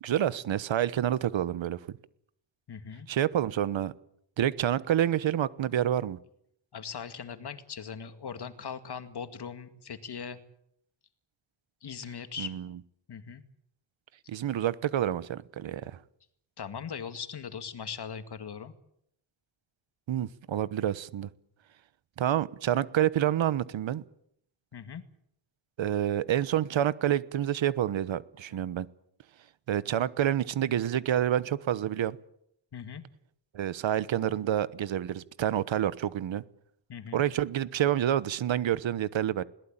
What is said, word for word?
Güzel aslında. Sahil kenarında takılalım böyle full. Hı hı. Şey yapalım sonra. Direkt Çanakkale'ye mi geçelim? Aklında bir yer var mı? Abi sahil kenarından gideceğiz. Hani oradan Kalkan, Bodrum, Fethiye, İzmir. Hmm. Hı hı. İzmir uzakta kalır ama Çanakkale'ye ya. Tamam da yol üstünde dostum, aşağıda yukarı doğru. Hmm, olabilir aslında. Tamam. Çanakkale planını anlatayım ben. Hı hı. Ee, en son Çanakkale'ye gittiğimizde şey yapalım diye ta- düşünüyorum ben. Ee, Çanakkale'nin içinde gezilecek yerleri ben çok fazla biliyorum. Hı hı. Ee, sahil kenarında gezebiliriz. Bir tane otel var çok ünlü. Hı hı. Oraya çok gidip bir şey yapamayacağız ama dışından görseniz yeterli ben.